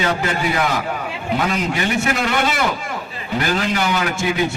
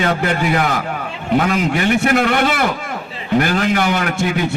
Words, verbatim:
అభ్యర్థిగా మనం గెలిచిన రోజు నిజంగా వాళ్ళ చీటీ